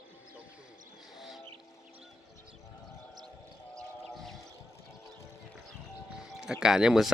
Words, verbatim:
อากาศยังมื้อ